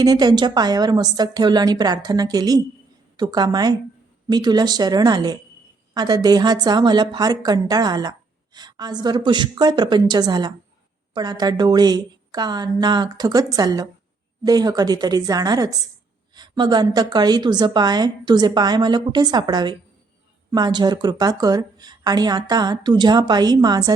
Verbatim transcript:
तिने त्यांच्या पायावर मस्तक ठेवलं आणि प्रार्थना केली, तुका माय, मी तुला शरण आले. आता देहाचा मला फार कंटाळा आला. आजवर पुष्कळ प्रपंच झाला, पण आता डोळे, कान, नाक थकत चाललं. देह कधीतरी जाणारच. मग अंतकाळी तुझं पाय तुझे पाय मला कुठे सापडावे. माझ्यावर कृपा कर आणि आता तुझ्या पायी माझा